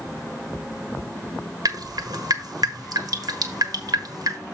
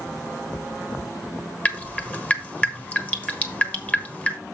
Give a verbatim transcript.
(no speech)